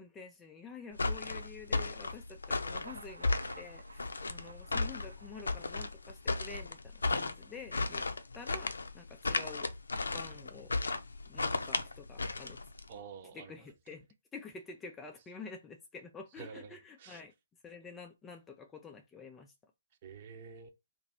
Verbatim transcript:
運転手に「いやいやこういう理由で私たちはこのバスに乗ってあのそんなんじゃ困るからなんとかしてくれ」みたいな感じで言ったらなんか違うバンを持った人があの来てくれて来てくれてっていうか当たり前なんですけどはいそれでなんなんとか事なきを得ました。へえ。